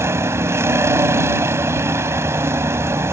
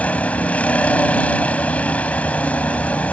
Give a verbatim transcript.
(no speech)